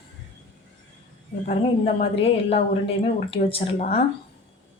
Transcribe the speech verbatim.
இது பாருங்கள், இந்த மாதிரியே எல்லா உருண்டையுமே உருட்டி வச்சிடலாம்.